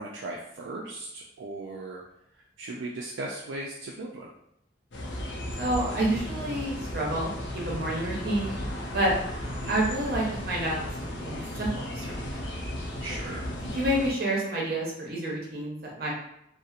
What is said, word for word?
want to try first, or should we discuss ways to build one? So I usually struggle to keep a morning routine, but I'd really like to find out something simple to start with. Sure. Could you maybe share some ideas for easy routines that might